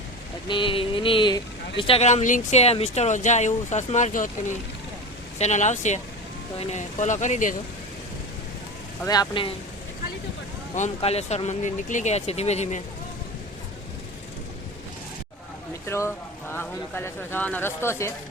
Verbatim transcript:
એટલે એની Instagram link છે mister Oza એવું સર્ચ મારજો તો એની ચેનલ આવશે તો એને ફોલો કરી દેજો. હવે આપણે ઓમ કાલેશ્વર મંદિર નીકળી ગયા છે ધીમે ધીમે. મિત્રો આ ઓમ કાલેશ્વર જવાનો રસ્તો છે.